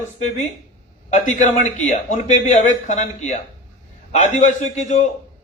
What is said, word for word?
उस पे भी अतिक्रमण किया, उन पे भी अवैध खनन किया। आदिवासियों के जो